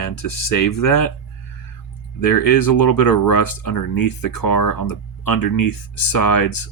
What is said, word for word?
and to save that. There is a little bit of rust underneath the car on the underneath sides